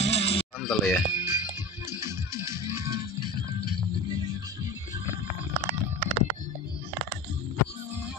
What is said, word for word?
Mantel ya.